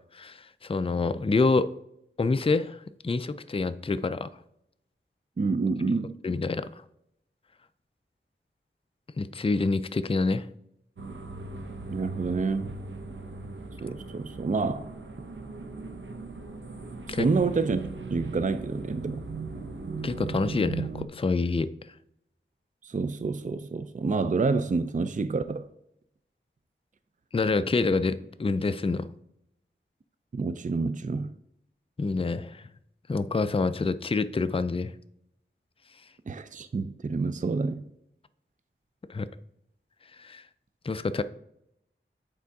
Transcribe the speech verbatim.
その、量、お店、飲食店やってるから、うんうんみたいな。で、ついで肉的なね。うん。なるほどね。そうそうそう。まあ、そんな俺たちの実家ないけどね、でも。結構楽しいよね、こそういう日。そうそうそうそうそう。まあ、ドライブするの楽しいから、誰がケイタがで運転するの？もちろんもちろん。いいね。お母さんはちょっとチルってる感じで。チンテルもそうだね。どうすか、た